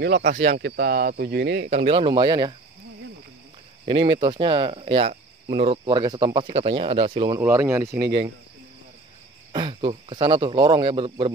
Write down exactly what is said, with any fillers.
Ini lokasi yang kita tuju ini, Kang Dilan, lumayan ya. Ini mitosnya ya, menurut warga setempat sih katanya ada siluman ularnya di sini, geng. Tuh, ke sana tuh lorong ya, ber